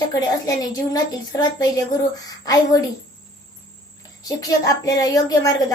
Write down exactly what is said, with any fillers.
कडे असल्याने जीवनातील सर्वात पहिले गुरु आई वडील शिक्षक आपल्याला योग्य मार्ग